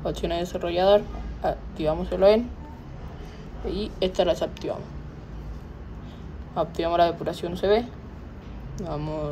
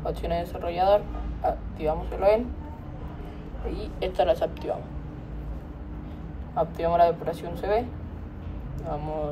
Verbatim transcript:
opciones de desarrollador, activamos el login y esta la desactivamos. Activamos la depuración U S B, vamos